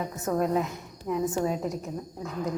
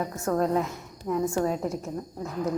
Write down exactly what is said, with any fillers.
എല്ലാവർക്കും സുഖമല്ലേ? ഞാൻ സുഖമായിട്ടിരിക്കുന്നു, അൽഹംദുലില്ലാ.